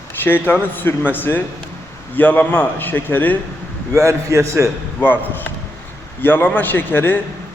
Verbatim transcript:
şeytanın sürmesi, yalama şekeri ve elfiyesi vardır. Yalama şekeri